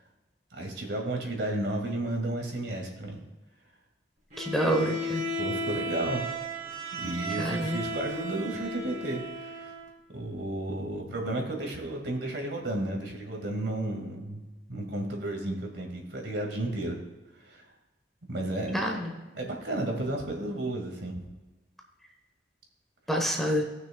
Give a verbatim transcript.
Aí se tiver alguma atividade nova, ele manda um S M S pra mim. Que da hora, cara. Pô, ficou legal. E eu fiz com a ajuda do ChatGPT. O problema é que eu, deixo, eu tenho que deixar ele rodando, né? Eu deixo ele rodando num, num computadorzinho que eu tenho aqui que vai ligar o dia inteiro. Mas é, Ah, é bacana, dá pra fazer umas coisas boas, assim. passada.